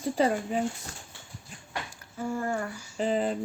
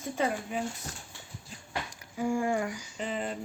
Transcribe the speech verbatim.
Czytam, więc... Yy,